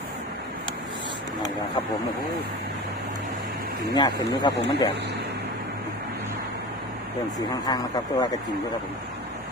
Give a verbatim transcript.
นี่แหละครับผมโอ้โหถึงยากขึ้นนี้ครับผมมันแดดเริ่มสีห้างๆนะครับตัวกระจิ๋งด้วยครับผม